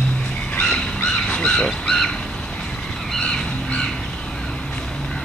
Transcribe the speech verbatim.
Слушай.